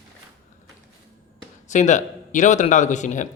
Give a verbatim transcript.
so இந்த இருபத்தி ரெண்டாவது கொஷின்,